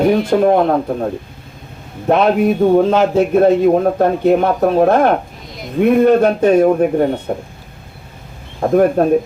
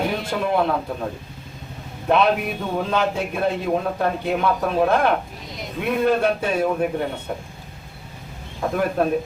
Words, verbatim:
గ్రహించను అని అంటున్నాడు. దావీదు ఉన్న దగ్గర ఈ ఉన్నతానికి ఏమాత్రం కూడా వీల్లేదంటే ఎవరి దగ్గరైనా సరే. అర్థమవుతుంది.